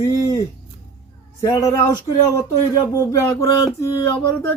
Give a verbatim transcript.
স্যারের আউস করে আবার তো এরা বিয়া করে আনছি আমার